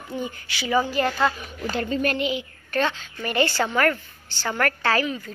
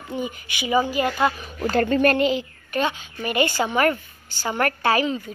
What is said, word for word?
अपनी शिलोंग गया था, उधर भी मैंने एक मेरा समर समर टाइम